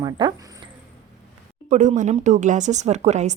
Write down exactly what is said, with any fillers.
అన్నమాట. ఇప్పుడు మనం టూ గ్లాసెస్ వరకు రైస్